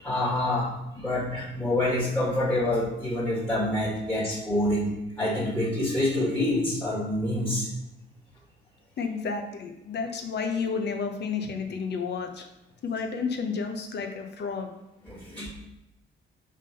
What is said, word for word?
Haha, but mobile is comfortable even if the match gets boring. I can quickly switch to reels or memes. Exactly. That's why you never finish anything you watch. Your attention jumps like a frog.